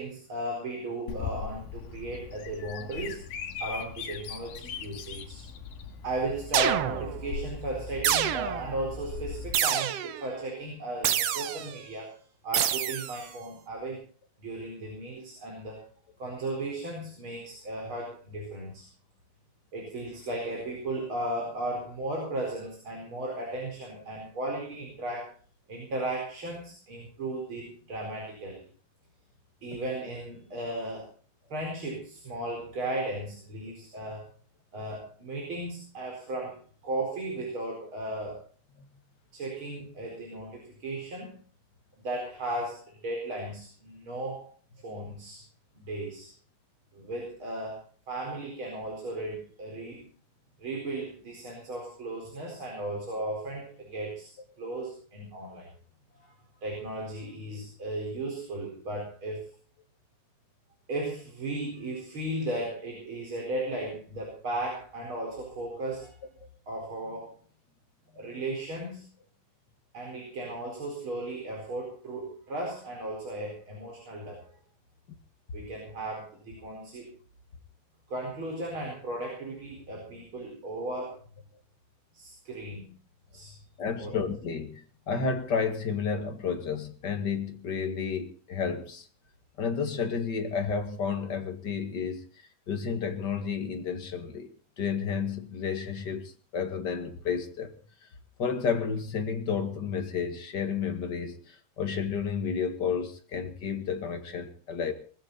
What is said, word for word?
things uh, we do uh, on to create uh, the boundaries around the technology usage. I will set notification for setting uh, and also specific times for checking uh, social media or putting my phone away during the meals and the conservations makes a hug difference. It feels like uh, people uh, are more presence and more attention and quality interact interactions improve the dramatically. Even in uh, friendship, small guidance leaves uh, uh, meetings uh, from coffee without uh, checking uh, the notification that has deadlines, no phones days. With a family can also re- re- rebuild the sense of closeness and also often gets close in online. Technology is uh, useful, but if if we if feel that it is a deadline, the back and also focus of our relations, and it can also slowly afford tru- trust and also a emotional depth. We can have the conce- conclusion and productivity of people over screens. What do you think? Absolutely. I have tried similar approaches and it really helps. Another strategy I have found effective is using technology intentionally to enhance relationships rather than replace them. For example, sending thoughtful messages, sharing memories, or scheduling video calls can keep the connection alive.